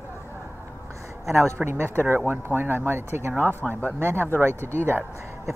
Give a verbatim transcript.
And I was pretty miffed at her at one point, and I might have taken it offline. But men have the right to do that. If